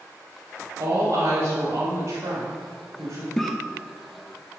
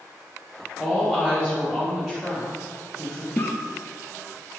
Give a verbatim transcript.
All eyes were on the track, which was